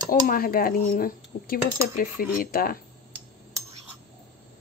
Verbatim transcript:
ou margarina, o que você preferir, tá?